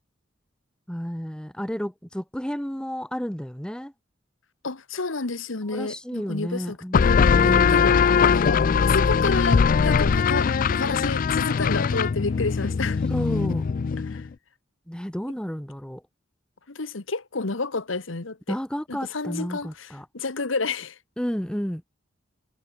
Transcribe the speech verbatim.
えーあれ、ろ続編もあるんだよね。あ、そうなんですよね。そうらしいなんか二部よね。うん。作と、でも、なんか、あそこからなんかまたお話続くんだと思ってびっくりしました。そう。ね、どうなるんだろ本当ですよね。結構長かったですよね。だっう。て。長なんか3かった、長時間かった。弱ぐらい。うんうん。